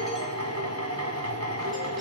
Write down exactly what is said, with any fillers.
(no speech)